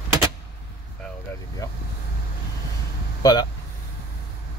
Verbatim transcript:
Alors regardez bien. Voilà.